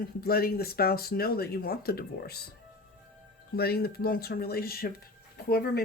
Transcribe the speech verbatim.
letting the spouse know that you want the divorce. Letting the long-term relationship, whoever may